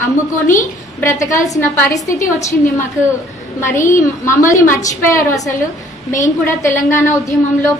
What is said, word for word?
అమ్ముకొని బ్రతకాల్సిన పరిస్థితి వచ్చింది మాకు. మరి మమ్మల్ని మర్చిపోయారు. అసలు మేము కూడా తెలంగాణ ఉద్యమంలో